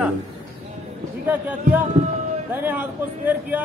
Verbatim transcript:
ठीक है, क्या किया? मैंने हाथ को स्क्वेयर किया।